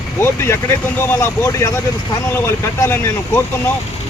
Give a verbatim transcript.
Board ఎక్కడైతే ఉందో మళ్ళీ ఆ బోర్డు యథావిధ స్థానంలో వాళ్ళు పెట్టాలని నేను కోరుతున్నాం.